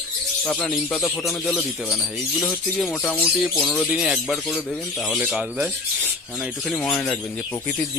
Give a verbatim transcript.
বা আপনার নিম পাতা ফোটানোর জলও দিতে পারেন। এইগুলো হচ্ছে গিয়ে মোটামুটি পনেরো দিনে একবার করে দেবেন, তাহলে কাজ দেয়। কারণ এইটুখানি মনে রাখবেন যে প্রকৃতির